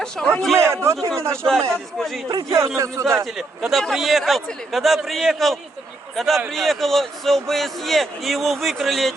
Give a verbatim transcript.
Нет, вот именно что мы придется сюда. Когда приехал, когда приехал, когда приехал с ОБСЕ и его выкрали.